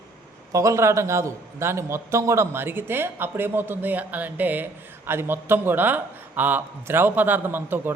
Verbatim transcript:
పొగలు రావడం కాదు, దాన్ని మొత్తం కూడా మరిగితే అప్పుడు ఏమవుతుంది అని అంటే అది మొత్తం కూడా ఆ ద్రవ పదార్థం అంతా కూడా